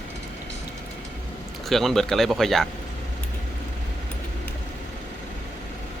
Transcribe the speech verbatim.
เครื่องมันเบิดกันเลยบ่ค่อยอยาก